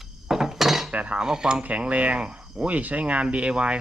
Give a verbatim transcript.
แต่ถามว่าความแข็งแรงโอ้ยใช้งาน ดี ไอ วาย